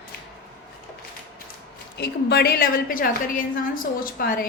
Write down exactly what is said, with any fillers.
एक बड़े लेवल पे जाकर ये इंसान सोच पा रहे